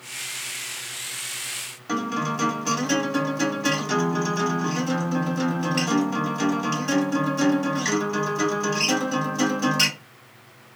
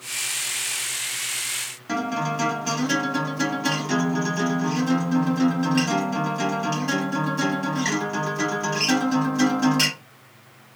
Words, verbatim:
(no speech)